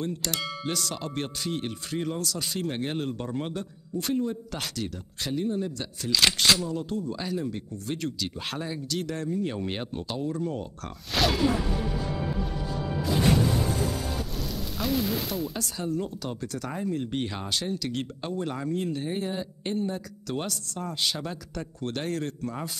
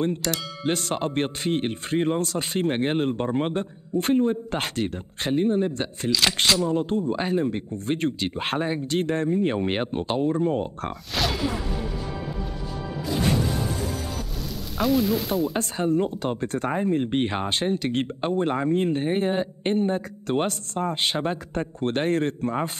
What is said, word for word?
وانت لسه ابيض في الفريلانسر في مجال البرمجه وفي الويب تحديدا. خلينا نبدا في الاكشن على طول، واهلا بكم في فيديو جديد وحلقه جديده من يوميات مطور مواقع. أول نقطة وأسهل نقطة بتتعامل بيها عشان تجيب أول عميل هي إنك توسع شبكتك ودايرة معارفك